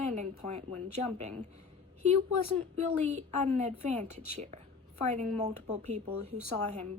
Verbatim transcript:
landing point when jumping, he wasn't really at an advantage here, fighting multiple people who saw him